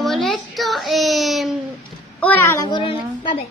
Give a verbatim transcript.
Avevo letto e ora la corona, vabbè.